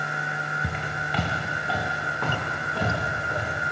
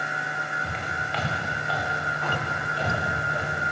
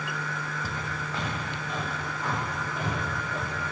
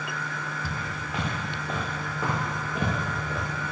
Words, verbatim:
(no speech)